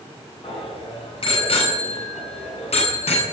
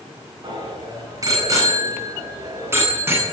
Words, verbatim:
(no speech)